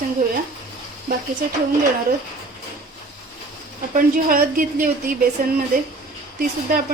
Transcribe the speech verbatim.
घेऊया, बाकीचं ठेवून देणार आहोत. आपण जी हळद घेतली होती बेसनमध्ये ती सुद्धा आपण